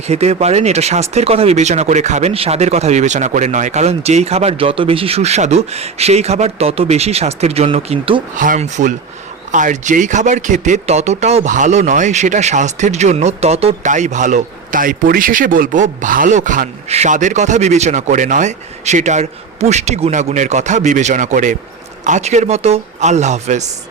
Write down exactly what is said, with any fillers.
খেতে পারেন, এটা স্বাস্থ্যের কথা বিবেচনা করে খাবেন, স্বাদের কথা বিবেচনা করে নয়। কারণ যেই খাবার যত বেশি সুস্বাদু সেই খাবার তত বেশি স্বাস্থ্যের জন্য কিন্তু হার্মফুল, আর যেই খাবার খেতে ততটাও ভালো নয় সেটা স্বাস্থ্যের জন্য ততটাই ভালো। তাই পরিশেষে বলবো, ভালো খান স্বাদের কথা বিবেচনা করে নয়, সেটার পুষ্টি গুণাগুণের কথা বিবেচনা করে। আজকের মতো আল্লাহ হাফেজ।